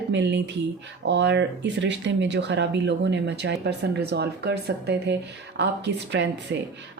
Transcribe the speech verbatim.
मिलनी थी और इस रिश्ते में जो ख़राबी लोगों ने मचाई पर्सन रिज़ॉल्व कर सकते थे आपकी स्ट्रेंथ से।